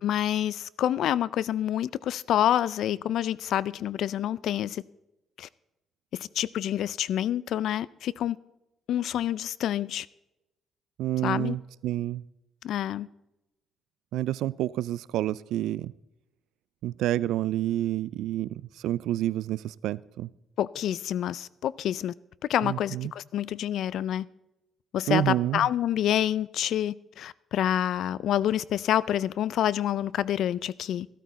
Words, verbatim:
Mas como é uma coisa muito custosa e como a gente sabe que no Brasil não tem esse esse tipo de investimento, né, fica um um sonho distante, sabe. Hum, sim. É. Ainda são poucas as escolas que integram ali e são inclusivas nesse aspecto. Pouquíssimas, pouquíssimas, porque é uma coisa que Uhum. custa muito dinheiro, né. Você adaptar Uhum. um ambiente pra um aluno especial, por exemplo, vamos falar de um aluno cadeirante aqui.